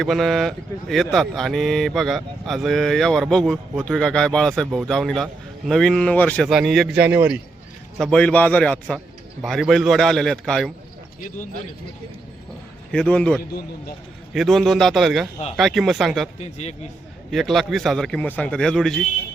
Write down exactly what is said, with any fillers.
पण येतात आणि बघा आज यावर बघू होतोय का काय बाळासाहेब भाऊ दावणीला नवीन वर्षाचा आणि एक जानेवारीचा बैल बाजार आहे आजचा. भारी बैल जोड्या आलेल्या आहेत कायम. हे दोन दोन हे दोन दोन हे दोन दोन दाताला आहेत का? काय किंमत सांगतात? एक लाख वीस हजार किंमत सांगतात ह्या जोडीची.